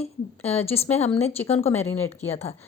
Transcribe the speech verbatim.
जिसमें हमने चिकन को मैरिनेट किया था।